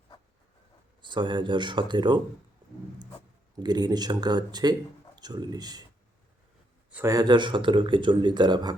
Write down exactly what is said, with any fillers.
ছয় হাজার সতেরো, গৃহিণীর সংখ্যা হচ্ছে চল্লিশ। ছয় হাজার সতেরোকে চল্লিশ দ্বারা ভাগ